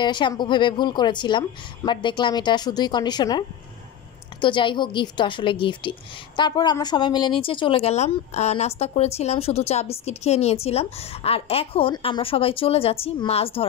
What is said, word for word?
Shampoo ভেবে ভুল করেছিলাম, বাট দেখলাম এটা শুধুই কন্ডিশনার। তো যাই হোক, গিফট তো আসলে গিফটই। তারপর আমরা সবাই মিলে নিচে চলে গেলাম, নাস্তা করেছিলাম, শুধু চা বিস্কিট খেয়ে নিয়েছিলাম। আর এখন আমরা সবাই চলে যাচ্ছি মাছ ধরা।